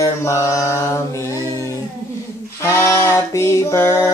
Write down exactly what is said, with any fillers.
Mommy. Happy birthday.